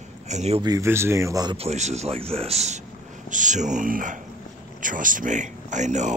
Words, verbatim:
And you'll be visiting a lot of places like this soon. Trust me, I know.